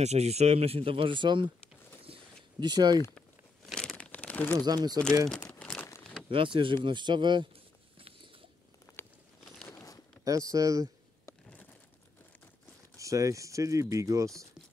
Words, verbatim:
Cześć czołem leśnym towarzyszom. Dzisiaj powiązamy sobie racje żywnościowe S R sześć, czyli Bigos.